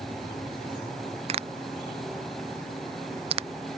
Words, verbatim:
(no speech)